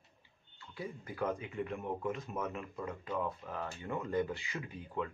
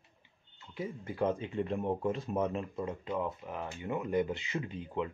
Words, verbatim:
Okay, because equilibrium occurs, marginal product of uh, you know labor should be equal